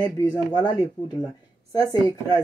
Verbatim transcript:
besoin. Voilà les poudres là. Ça c'est écrasé.